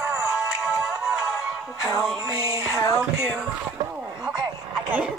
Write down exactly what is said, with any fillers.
Help me help you. Okay, I got it.